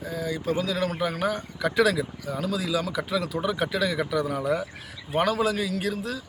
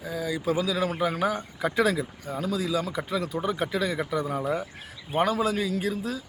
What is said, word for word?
இப்போ வந்து என்ன பண்ணுறாங்கன்னா கட்டிடங்கள் அனுமதி இல்லாமல் கட்டிடங்கள் தொடர் கட்டிடங்கள் கட்டுறதுனால வனவிலங்கு இங்கிருந்து